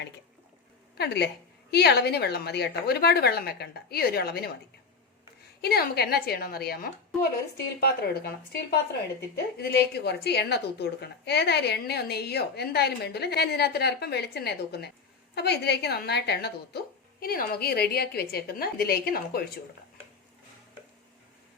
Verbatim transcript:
കാണിക്കാം. കണ്ടില്ലേ, ഈ അളവിന് വെള്ളം മതി കേട്ടോ, ഒരുപാട് വെള്ളം വെക്കണ്ട, ഈ ഒരു അളവിന് മതി. ഇനി നമുക്ക് എന്നാ ചെയ്യണമെന്ന് അറിയാമോ? ഇതുപോലെ ഒരു സ്റ്റീൽ പാത്രം എടുക്കണം. സ്റ്റീൽ പാത്രം എടുത്തിട്ട് ഇതിലേക്ക് കുറച്ച് എണ്ണ തൂത്ത് കൊടുക്കണം. ഏതായാലും എണ്ണയോ നെയ്യോ എന്തായാലും വേണ്ടില്ല. ഞാൻ ഇതിനകത്തൊരു അല്പം വെളിച്ചെണ്ണ തൂക്കുന്നത്. അപ്പൊ ഇതിലേക്ക് നന്നായിട്ട് എണ്ണ തൂത്തു. ഇനി നമുക്ക് ഈ റെഡിയാക്കി വെച്ചേക്കുന്ന ഇതിലേക്ക് നമുക്ക് ഒഴിച്ചു കൊടുക്കാം.